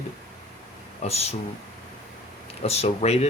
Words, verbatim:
a, a serrated